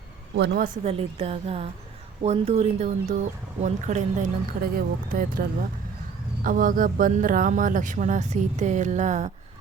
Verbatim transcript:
ವನವಾಸದಲ್ಲಿದ್ದಾಗ ಒಂದೂರಿಂದ ಒಂದು ಒಂದು ಕಡೆಯಿಂದ ಇನ್ನೊಂದು ಕಡೆಗೆ ಹೋಗ್ತಾ ಇದ್ರಲ್ವ, ಆವಾಗ ಬಂದು ರಾಮ ಲಕ್ಷ್ಮಣ ಸೀತೆ ಎಲ್ಲ